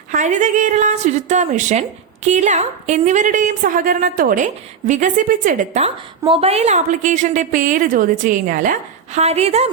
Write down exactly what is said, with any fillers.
ഹരിത കേരള ശുചിത്വ മിഷൻ, കില എന്നിവരുടെയും സഹകരണത്തോടെ വികസിപ്പിച്ചെടുത്ത മൊബൈൽ ആപ്ലിക്കേഷന്റെ പേര് ചോദിച്ചു കഴിഞ്ഞാൽ ഹരിത